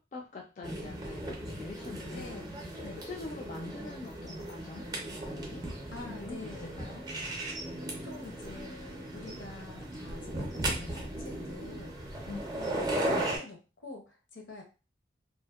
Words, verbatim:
국밥같다리라는 레시피인데 어느 정도 만드는 어떤 과정? 아, 네. 보통 이제 우리가 자주 넣고 제가